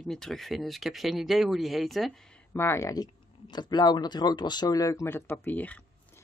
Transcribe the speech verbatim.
niet meer terugvinden. Dus ik heb geen idee hoe die heette. Maar ja, die, dat blauw en dat rood was zo leuk met het papier.